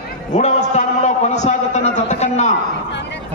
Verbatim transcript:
మూడవ స్థానంలో కొనసాగుతున్న జత కన్నా